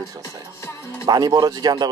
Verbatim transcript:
많이 벌어지게 한다고